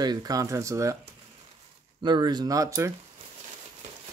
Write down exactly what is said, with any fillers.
Show you the contents of that. No reason not to.